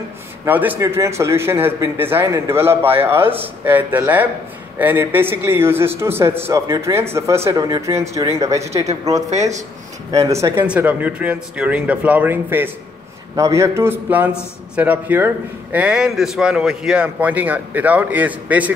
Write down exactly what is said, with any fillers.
Now this nutrient solution has been designed and developed by us at the lab, and it basically uses two sets of nutrients. The first set of nutrients during the vegetative growth phase, and the second set of nutrients during the flowering phase. Now we have two plants set up here, and this one over here, I'm pointing it out, is basically